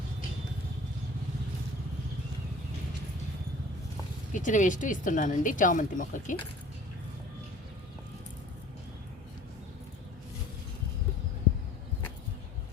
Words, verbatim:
Kitchen waste ఇస్తున్నానండి చామంతి మొక్కకి.